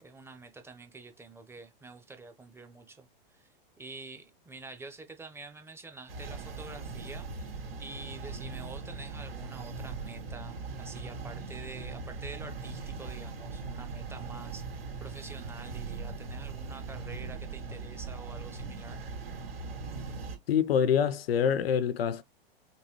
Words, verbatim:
es una meta también que yo tengo que me gustaría cumplir mucho. Y mira, yo sé que también me mencionaste la fotografía y decime vos tenés alguna otra meta, así aparte de, aparte de lo artístico, digamos, una meta más profesional, diría, ¿tenés alguna carrera que te interesa o algo similar? Sí, podría ser el caso